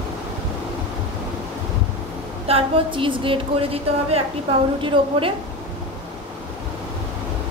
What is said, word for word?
তারপর cheese great করে দিতে হবে একটি পাউরুটির ওপরে।